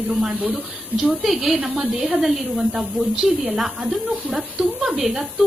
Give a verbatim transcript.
ಮಾಡಬಹುದು. ಜೊತೆಗೆ ನಮ್ಮ ದೇಹದಲ್ಲಿರುವಂತಹ ಬೊಜ್ಜು ಇದೆಯಲ್ಲ ಅದನ್ನು ಕೂಡ ತುಂಬಾ ಬೇಗ